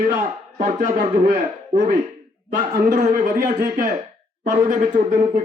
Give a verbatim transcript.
ਜਿਹੜਾ ਪਰਚਾ ਦਰਜ ਹੋਇਆ ਉਹ ਵੀ ਤਾਂ ਅੰਦਰ ਹੋਵੇ ਵਧੀਆ ਠੀਕ ਹੈ, ਪਰ ਉਹਦੇ ਵਿੱਚ ਉਹਦੇ ਨੂੰ ਕੋਈ